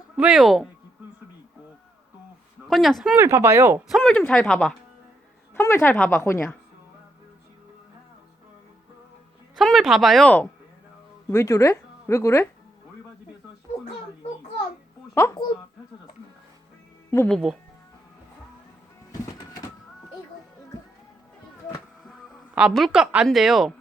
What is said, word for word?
왜요? 건이야 선물 봐봐요. 선물 좀 잘 봐봐. 선물 잘 봐봐 건이야. 선물 봐봐요. 왜 저래? 왜 그래? 어? 뭐 뭐 뭐? 아 물감 안 돼요.